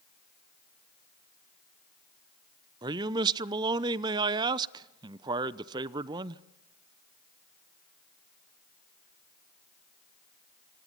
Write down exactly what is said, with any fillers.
"Are you Mister Maloney, may I ask?" inquired the favored one.